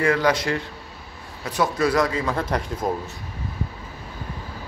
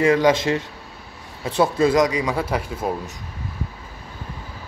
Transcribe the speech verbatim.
yerləşir və çox gözəl qiymətə təklif olunur.